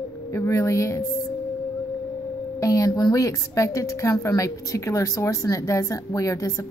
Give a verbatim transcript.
It really is. And when we expect it to come from a particular source and it doesn't, we are disappointed.